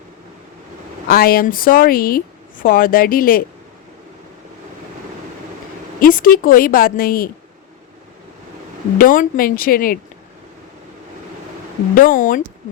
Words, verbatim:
I am sorry for the delay. इसकी कोई बात नहीं. Don't mention it. Don't